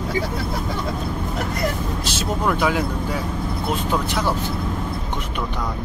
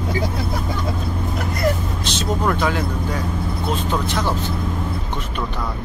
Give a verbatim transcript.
십오 분을 달렸는데 고속도로 차가 없어요. 고속도로 다